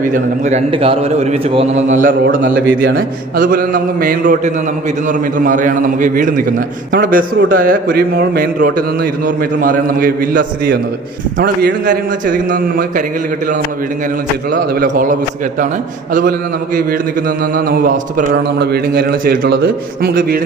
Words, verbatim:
വീതിയാണ്. നമുക്ക് രണ്ട് കാർ വരെ ഒരുമിച്ച് പോകുന്നുള്ള നല്ല റോഡ്, നല്ല വീതിയാണ്. അതുപോലെ തന്നെ നമുക്ക് മെയിൻ റോഡിൽ നിന്ന് നമുക്ക് ഇരുന്നൂറ് മീറ്റർ മാറിയാണ് നമുക്ക് വീട് നിൽക്കുന്നത്. നമ്മുടെ ബസ് റൂട്ടായ കുരിമോൾ മെയിൻ റോഡിൽ നിന്ന് ഇരുന്നൂറ് മീറ്റർ മാറിയാണ് നമുക്ക് വില്ല സ്ഥിതി ചെയ്യുന്നത്. നമ്മുടെ വീടും കാര്യങ്ങളും ചെയ്തിരിക്കുന്നത് നമുക്ക് കരിങ്കല്ല് കെട്ടിലാണ് നമ്മുടെ വീടും കാര്യങ്ങളും ചെയ്തിട്ടുള്ളത്. അതുപോലെ ഹോളോ ബ്രിക്സ് കെട്ടാണ്. അതുപോലെ തന്നെ നമുക്ക് ഈ വീട് നിൽക്കുന്നതെന്ന് നമുക്ക് വാസ്തുപ്രകാരമാണ് നമ്മുടെ വീടും കാര്യങ്ങളും ചെയ്തിട്ടുള്ളത്. നമുക്ക് വീട്